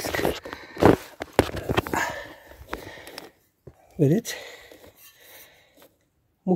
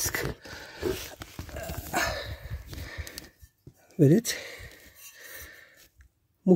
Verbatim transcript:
vedete?